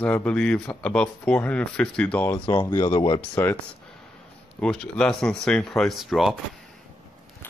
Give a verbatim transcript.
I believe about four hundred fifty dollars on the other websites, which that's an insane price drop.